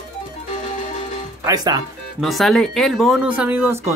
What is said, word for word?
Ahí está. Nos sale el bonus, amigos, con